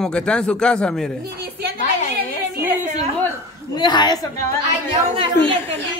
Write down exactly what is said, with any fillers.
Como que está en su casa, mire. Ni diciéndole, mire, mire, mire. Ni disimulo. Ni a eso, cabrón. Ay, ya una fiesta.